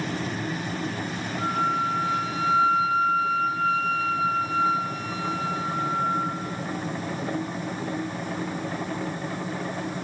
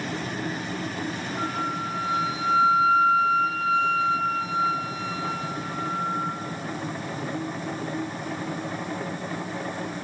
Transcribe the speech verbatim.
(no speech)